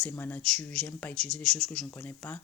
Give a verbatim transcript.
c'est ma nature, j'aime pas utiliser des choses que je ne connais pas.